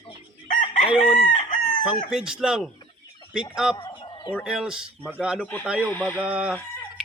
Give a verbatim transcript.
Ngayon, pang feeds lang, pick up or else mag-ano po tayo, mag